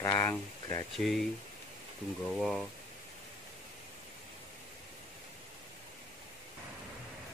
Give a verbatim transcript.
Rang, Graji, Tunggawa.